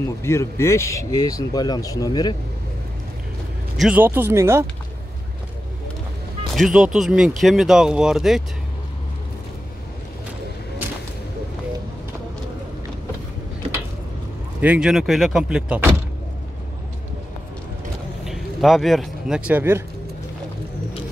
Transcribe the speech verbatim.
bir beş e'sinin байланыш номері. жүз отыз мың, а? жүз отыз мың кеми дағы бар дейді. Ең жөнөкөйлө комплектат. Та бер, Nexia bir.